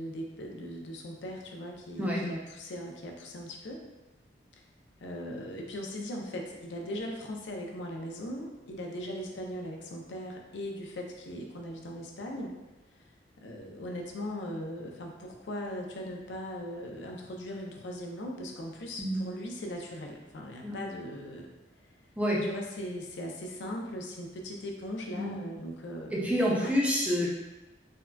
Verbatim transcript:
de, de, de son père, tu vois, qui, ouais. qui, a poussé, qui a poussé un petit peu. Euh, et puis on s'est dit, en fait, il a déjà le français avec moi à la maison, il a déjà l'espagnol avec son père, et du fait qu'il, qu'on habite en Espagne, euh, honnêtement, euh, pourquoi tu vois, ne pas euh, introduire une troisième langue, parce qu'en plus, mmh. pour lui, c'est naturel. Enfin, il n'y a pas de... Ouais. Tu vois, c'est, c'est assez simple, c'est une petite éponge, là. Mmh. Donc, euh... Et puis, en plus... Euh...